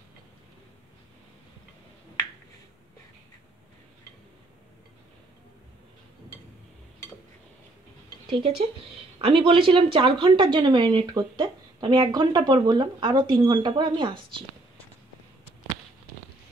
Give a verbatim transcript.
ঠিক আছে, আমি বলেছিলাম চার ঘন্টার জন্য ম্যারিনেট করতে, তো আমি এক ঘন্টা পর বললাম আরও তিন ঘন্টা পর আমি আসছি।